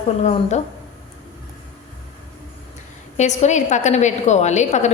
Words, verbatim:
ఫుల్గా ఉందో వేసుకొని ఇది పక్కన పెట్టుకోవాలి. పక్కన